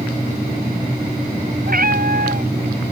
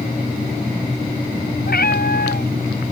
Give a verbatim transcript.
(no speech)